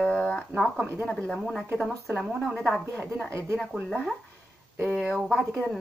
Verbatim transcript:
نعقم ايدينا بالليمونه كده، نص ليمونه، وندعك بيها ايدينا ايدينا كلها. وبعد كده